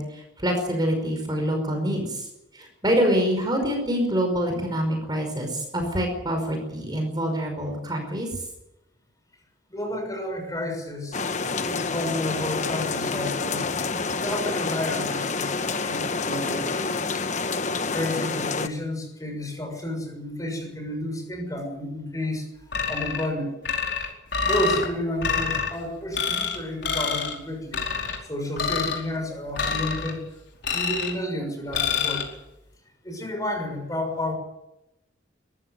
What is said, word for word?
flexibility for local needs. By the way, how do you think global economic crises affect poverty in vulnerable countries? Global economic crisis affect vulnerable countries. They often rely on currency fluctuations, trade disruptions, and inflation can reduce income and increase unemployment. Those living on it are pushed deeper into poverty quickly. Social safety nets are often limited, leaving millions without support. It's a reminder that pro-